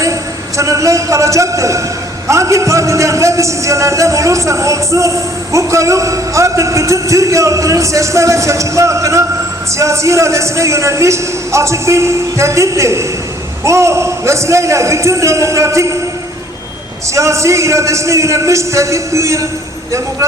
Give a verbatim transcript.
sınırlı kalacaktır. Hangi partiden ve düşüncelerden olursan olsun bu kayyum artık bütün Türkiye halkının seçme ve seçilme hakkına, siyasi iradesine yönelmiş açık bir tehdittir. Bu vesileyle bütün demokratik siyasi iradesine yönelmiş tehdit bir demokratik